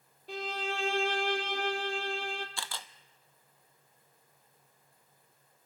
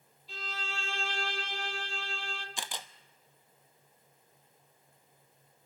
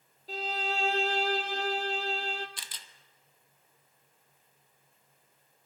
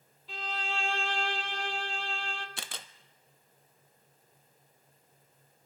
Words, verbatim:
(no speech)